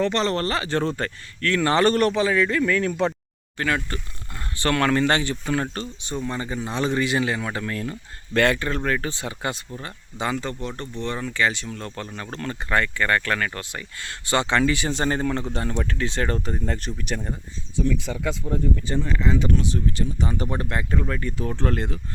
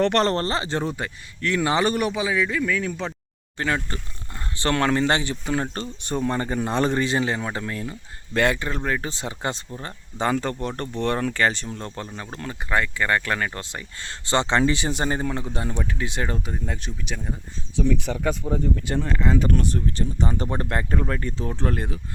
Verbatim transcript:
లోపాల వల్ల జరుగుతాయి. ఈ నాలుగు లోపాలు అనేటివి మెయిన్ ఇంపార్టెంట్ చెప్పినట్టు. సో మనం ఇందాక చెప్తున్నట్టు సో మనకు నాలుగు రీజన్లే అనమాట మెయిన్. బ్యాక్టీరియల్ బ్లైట్, సర్కాస్పురా, దాంతోపాటు బోరాన్, కాల్షియం లోపాలు ఉన్నప్పుడు మనకు క్రా కెరాక్లు అనేవి వస్తాయి. సో ఆ కండిషన్స్ అనేది మనకు దాన్ని బట్టి డిసైడ్ అవుతుంది. ఇందాక చూపించాను కదా, సో మీకు సర్కాస్పురా చూపించాను, యాంథ్రనస్ చూపించాను. దాంతోపాటు బ్యాక్టీరియల్ బ్లైట్ ఈ తోటలో లేదు.